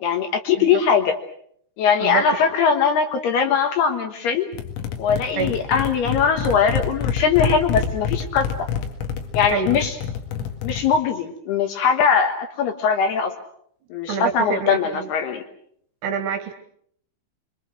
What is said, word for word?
يعني اكيد ليه حاجه. يعني انا بالظبط. فاكره ان انا كنت دايما اطلع من الفيلم والاقي ايوه اهلي يعني وانا صغيره يقولوا الفيلم حلو بس مفيش قصه، يعني ايوه مش مش مجزي، مش حاجه ادخل اتفرج عليها اصلا، مش انا اصلا بتفق مهتمه ان معاكي اتفرج عليها. انا معاكي